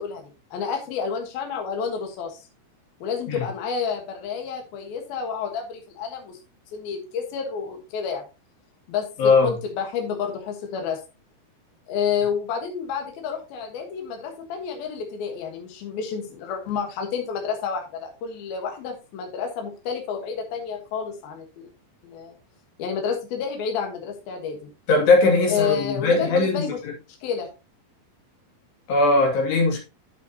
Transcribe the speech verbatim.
قولها لي. انا اخري الوان شمع والوان الرصاص، ولازم تبقى معايا برايه كويسه واقعد ابري في القلم وسني يتكسر وكده يعني. بس اه كنت بحب برضو حصه الرسم. آه، وبعدين بعد كده رحت اعدادي مدرسه تانية غير الابتدائي، يعني مش مش مرحلتين في مدرسه واحده، لا كل واحده في مدرسه مختلفه وبعيده تانية خالص عن ال... يعني مدرسه ابتدائي بعيده عن مدرسه اعدادي. طب ده كان ايه السبب؟ آه، ودي كانت هل بالنسبه لي المدرسة مشكله. اه طب ليه مشكلة؟